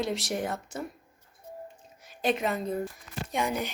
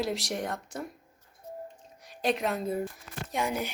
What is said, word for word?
Böyle bir şey yaptım. Ekran görüntüsü. Yani